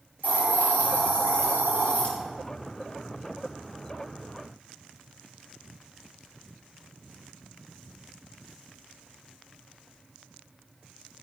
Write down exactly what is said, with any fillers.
(no speech)